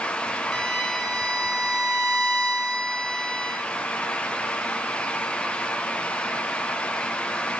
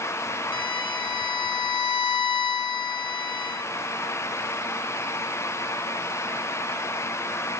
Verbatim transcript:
(no speech)